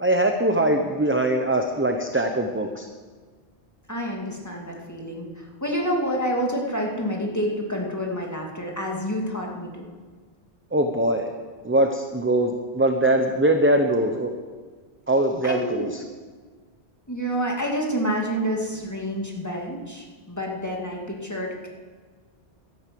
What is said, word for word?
I had to hide behind a like stack of books. I understand that feeling. Well, you know what? I also tried to meditate to control my laughter as you taught me to. Oh boy, what's goes? Well, that's where that goes. How that I, goes. you know, I, I just imagined a strange bench, but then I pictured